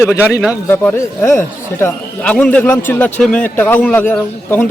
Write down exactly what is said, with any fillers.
জানি না ব্যাপারে, হ্যাঁ সেটা আগুন দেখলাম চিল্লাচ্ছে মেয়ে, একটা আগুন লাগে, তখন